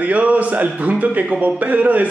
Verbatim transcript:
Dios, al punto que como Pedro decía,